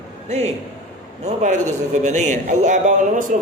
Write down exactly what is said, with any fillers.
नहीं, no para que tu se fue benign. Au abang lemas lo